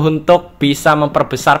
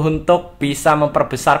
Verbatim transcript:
untuk bisa memperbesar